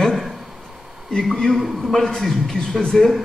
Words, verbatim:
E, e o que o marxismo quis fazer